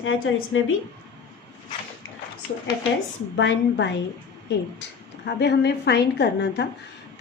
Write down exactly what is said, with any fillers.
H और इसमें भी, सो F S one by eight. अभी हमें फाइंड करना था